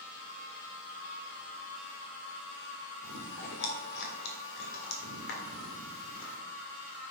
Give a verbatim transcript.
(no speech)